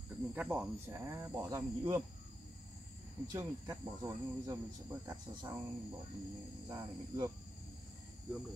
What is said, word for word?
mình cắt bỏ mình sẽ bỏ ra mình ươm. Mình trước mình cắt bỏ rồi nhưng bây giờ mình sẽ cắt sao sao mình bỏ mình ra để mình ươm. Ươm để